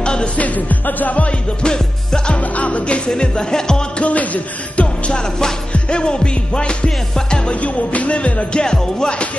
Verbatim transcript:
a decision, a job or either prison. The other obligation is a head-on collision. Don't try to fight, it won't be right then. Forever you will be living a ghetto life.